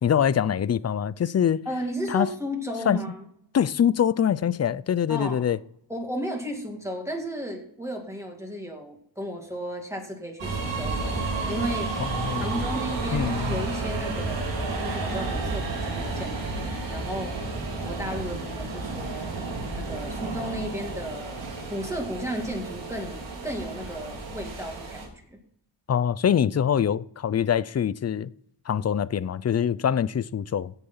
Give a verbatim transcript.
你知道我在讲哪个地方吗？就是呃，你是说它苏州算是吗？对苏州，突然想起来了，对对对对对哦，对，我我没有去苏州，但是我有朋友就是有跟我说，下次可以去苏州玩，因为杭州哦，那边有一些那个就是比较古色古香的建筑，然后我大陆的朋友是说，那个苏州那边的古色古香的建筑更更有那个味道跟感觉。哦，所以你之后有考虑再去一次杭州那边吗？就是专门去苏州。